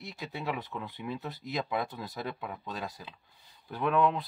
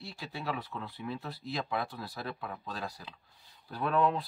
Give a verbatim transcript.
y que tenga los conocimientos y aparatos necesarios para poder hacerlo. Pues bueno, vamos